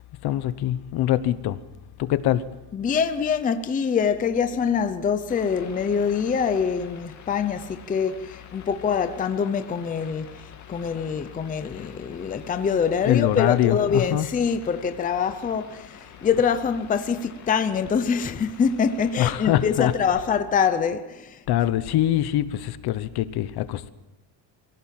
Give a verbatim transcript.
Estamos aquí un ratito. ¿Tú qué tal? Bien, bien, aquí, acá ya son las doce del mediodía en España, así que un poco adaptándome con el, con el, con el, el cambio de horario, el horario, pero todo bien, ajá. Sí, porque trabajo, yo trabajo en Pacific Time, entonces empiezo a trabajar tarde. Tarde, sí, sí, pues es que ahora sí que hay que acostumbrarse